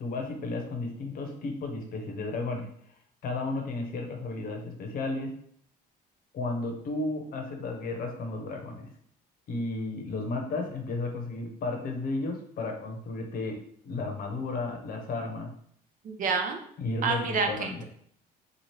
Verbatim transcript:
Tú vas y peleas con distintos tipos y especies de dragones. Cada uno tiene ciertas habilidades especiales. Cuando tú haces las guerras con los dragones y los matas, empiezas a conseguir partes de ellos para construirte la armadura, las armas, Ya. y ir Ah, mira, que mejorando.